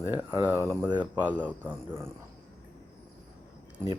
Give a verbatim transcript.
అదే ఆడ వాళ్ళమ్మ దగ్గర పాలు తాగుతాను చూడండి. నీ